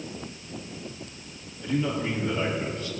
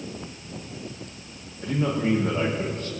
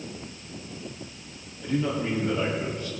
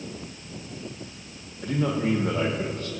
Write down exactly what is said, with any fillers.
I do not mean that I could